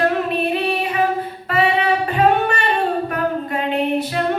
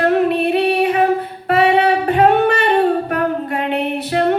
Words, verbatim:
నిరీహం పరబ్రహ్మ రూపం గణేశం